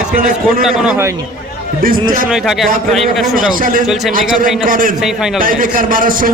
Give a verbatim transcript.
কিন্তু স্কোরটা কোনো হয়নি, শূন্য শূন্যই থাকে। এখন টাইব্রেকার শুট আউট চলছে, মেগা ফাইনাল সেমিফাইনাল।